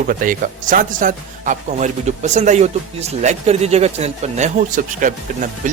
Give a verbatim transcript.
बताइएगा। साथ ही साथ आपको हमारी वीडियो पसंद आई हो तो प्लीज लाइक कर दीजिएगा, चैनल पर नए हो सब्सक्राइब करना